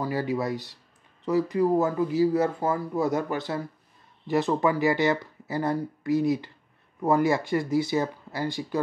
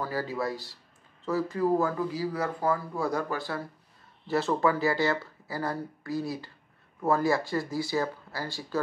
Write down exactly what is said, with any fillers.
on your device. So if you want to give your phone to other person, just open that app and unpin it to only access this app and secure